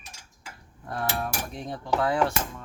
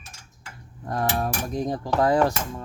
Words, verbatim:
Uh, mag-iingat po tayo sa mga